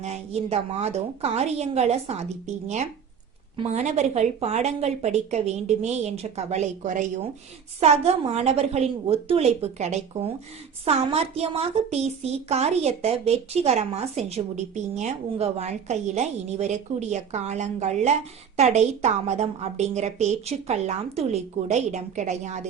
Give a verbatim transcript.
இந்த மாதம் காரியங்களை சாதிப்பீங்க. மாணவர்கள் பாடங்கள் படிக்க வேண்டுமே என்ற கவலை குறையும். சக மாணவர்களின் ஒத்துழைப்பு கிடைக்கும். சாமர்த்தியமாக பேசி காரியத்தை வெற்றிகரமா செஞ்சு முடிப்பீங்க. உங்க வாழ்க்கையில இனி வரக்கூடிய காலங்கள்ல தடை தாமதம் அப்படிங்கிற பேச்சுக்கெல்லாம் துளி கூட இடம் கிடையாது.